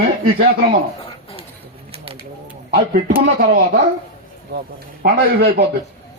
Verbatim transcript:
ఈ చేతనం మనం అవి పెట్టుకున్న తర్వాత పండగ యూజ్ అయిపోద్ది.